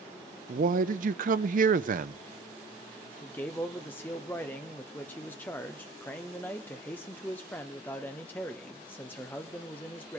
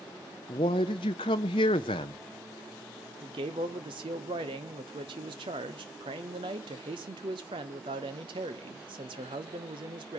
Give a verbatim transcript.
Why did you come here, then? He gave over the sealed writing with which he was charged, praying the knight to hasten to his friend without any tarrying, since her husband was in his grave.